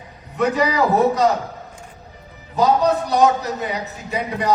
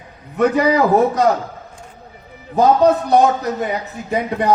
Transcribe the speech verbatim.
विजय होकर वापस लौटते हुए एक्सीडेंट में